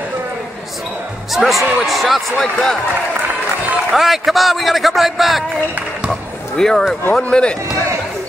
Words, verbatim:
Especially with shots like that. All right, come on, we got to come right back. We are at one minute.